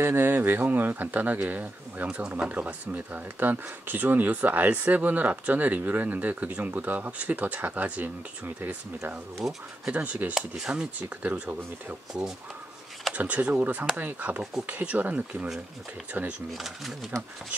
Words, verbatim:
의 외형을 간단하게 영상으로 만들어 봤습니다. 일단 기존 이오스 알 세븐을 앞전에 리뷰를 했는데 그 기종보다 확실히 더 작아진 기종이 되겠습니다. 그리고 회전식 엘시디 삼 인치 그대로 적용이 되었고, 전체적으로 상당히 가볍고 캐주얼한 느낌을 이렇게 전해줍니다. 그냥